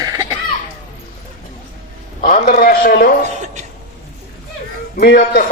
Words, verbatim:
ఆంధ్ర రాష్ట్రంలో మీ యొక్క